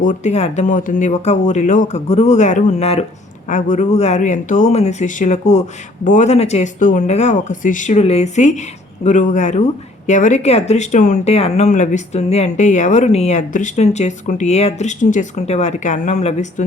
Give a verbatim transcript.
పూర్తిగా అర్థమవుతుంది. ఒక ఊరిలో ఒక గురువు గారు ఉన్నారు. ఆ గురువు గారు ఎంతోమంది శిష్యులకు బోధన చేస్తూ ఉండగా ఒక శిష్యుడు లేచి, గురువుగారు, ఎవరికి అదృష్టం ఉంటే అన్నం లభిస్తుంది అంటే ఎవరు నీ అదృష్టం చేసుకుంటే ఏ అదృష్టం చేసుకుంటే వారికి అన్నం లభిస్తుంది